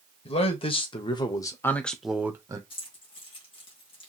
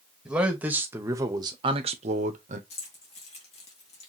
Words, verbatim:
Below this the river was unexplored and